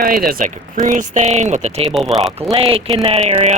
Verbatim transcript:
There's like a cruise thing with the Table Rock Lake in that area.